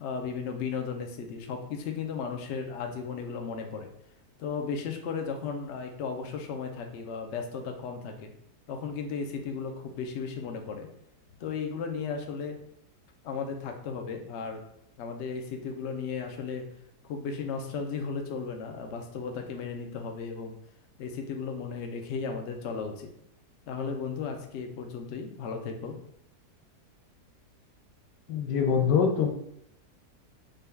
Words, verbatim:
আহ, বিভিন্ন বিনোদনের স্মৃতি সব কিছুই কিন্তু মানুষের আজীবন এগুলো মনে পড়ে। তো বিশেষ করে যখন আহ, একটু অবসর সময় থাকি বা ব্যস্ততা কম থাকে, তখন কিন্তু এই স্মৃতিগুলো খুব বেশি বেশি মনে পড়ে। তো এইগুলো নিয়ে আসলে আমাদের থাকতে হবে। আর আমাদের এই স্মৃতিগুলো নিয়ে আসলে খুব বেশি নস্টালজিক হলে চলবে না, বাস্তবতাকে মেনে নিতে হবে এবং এই স্মৃতিগুলো মনে রেখেই আমাদের চলা উচিত। তাহলে বন্ধু, আজকে এই পর্যন্তই। ভালো থেকো। জি বন্ধু, তো